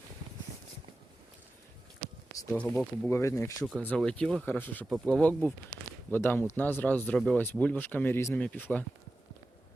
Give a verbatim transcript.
З того боку було видно, як щука залетіла, хорошо, що поплавок був, вода мутна, зразу зробилась бульбашками різними пішла.